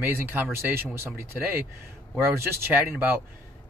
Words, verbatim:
amazing conversation with somebody today where I was just chatting about